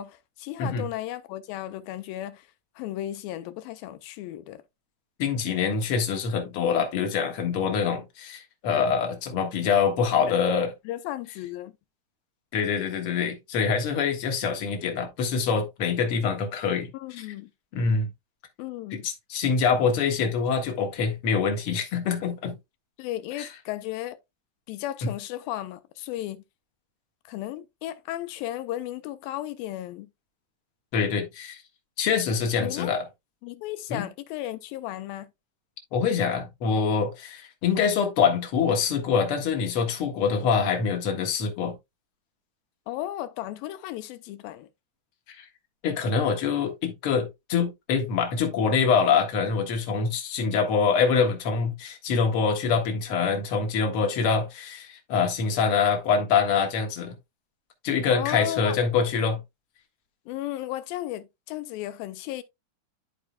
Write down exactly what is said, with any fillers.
其他东嗯哼，南亚国家我都感觉很危险，都不太想去的。近几年确实是很多了，比如讲很多那种呃，怎么比较不好的。人贩子，对对对对对对，所以还是会要小心一点的，不是说每一个地方都可以。嗯嗯，嗯。新加坡这一些的话就 OK，没有问题。对，因为感觉比较城市化嘛，所以可能因为安全文明度高一点。对对，确实是这样你呢？子的。你会嗯，想一个人去玩吗？我会想啊，我应该说短途我试过了，但是你说出国的话还没有真的试过。哦，短途的话你是极短的。诶，可能我就一个就诶买就国内罢了，可能我就从新加坡，诶不对，从吉隆坡去到槟城，从吉隆坡去到呃新山啊、关丹啊这样子，就一个人开车这哦，样过去咯。嗯，我这样也这样子也很惬意。